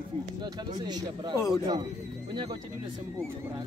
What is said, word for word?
Oh, no. When you go to do the symbol,